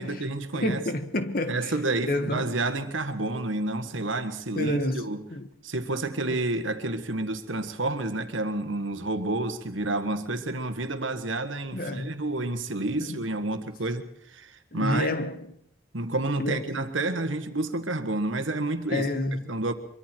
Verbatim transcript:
ainda que a gente conhece. Essa daí foi Exato. baseada em carbono e não, sei lá, em Isso. silício. Se fosse aquele, aquele filme dos Transformers, né, que eram uns robôs que viravam as coisas, seria uma vida baseada em É. ferro, ou em silício, ou em alguma outra coisa. E Mas, é, como não e tem aqui é, na Terra, a gente busca o carbono. Mas é muito isso, a é questão do